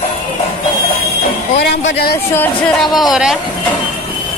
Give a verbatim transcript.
और यहाँ पर ज्यादा शोर शराबा हो रहा है।